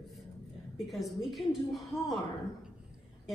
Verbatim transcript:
Because we can do harm